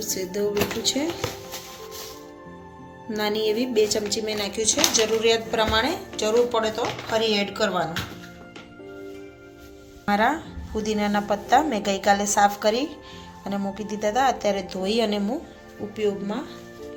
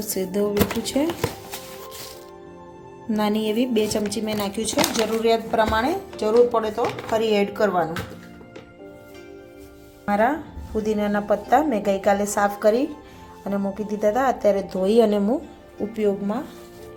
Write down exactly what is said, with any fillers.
સેદવ લીધું છે, નાની એવી બે ચમચી મેં નાખ્યું છે. જરૂરિયાત પ્રમાણે જરૂર પડે તો ફરી એડ કરવાનું. મારા ફુદીનાના પત્તા મેં ગઈકાલે સાફ કરી અને મૂકી દીધા હતા. અત્યારે ધોઈ અને હું ઉપયોગમાં